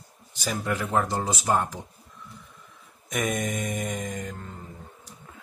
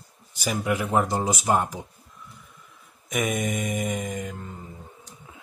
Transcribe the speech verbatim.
sempre riguardo allo svapo. E